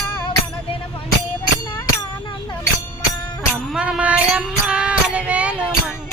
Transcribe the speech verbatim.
అమ్మ మాయమ్మ అలవేలు